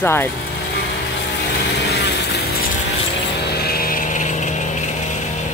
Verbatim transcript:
Side.